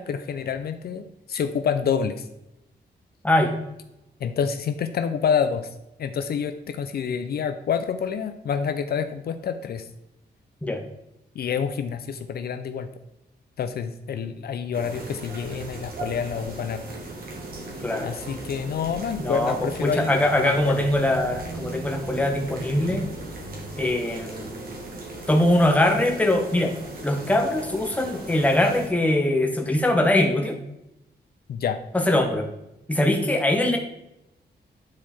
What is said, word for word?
pero generalmente se ocupan dobles. Ay, Entonces siempre están ocupadas dos. Entonces yo te consideraría cuatro poleas más la que está descompuesta, tres. ya. Y es un gimnasio súper grande igual, po. Entonces el, hay horarios que se llenan y las poleas las ocupan harto. Claro. Así que no, no No, encuentro, pues prefiero pucha, ahí. acá, acá como tengo la, como tengo las poleas disponibles, eh, tomo uno agarre, pero mira, los cabros usan el agarre que se utiliza para patar el glúteo, Ya. para hacer hombro. ¿Y sabéis que a ellos le,